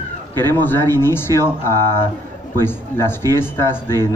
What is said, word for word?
Queremos dar inicio a pues, las fiestas de